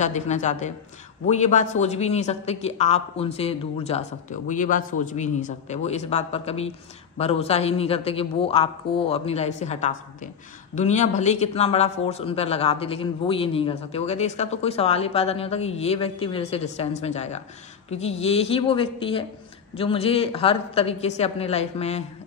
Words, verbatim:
देखना चाहते हैं, वो ये बात सोच भी नहीं सकते कि आप उनसे दूर जा सकते हो। वो ये बात सोच भी नहीं सकते, वो इस बात पर कभी भरोसा ही नहीं करते कि वो आपको अपनी लाइफ से हटा सकते हैं। दुनिया भले ही कितना बड़ा फोर्स उन पर लगा दे, लेकिन वो ये नहीं कर सकते। वो कहते हैं इसका तो कोई सवाल ही पैदा नहीं होता कि ये व्यक्ति मेरे से डिस्टेंस में जाएगा, क्योंकि ये ही वो व्यक्ति है जो मुझे हर तरीके से अपने लाइफ में